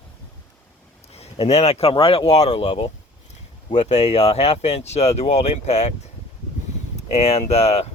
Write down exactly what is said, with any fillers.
And then I come right at water level with a uh, half inch uh, DeWalt impact, and uh,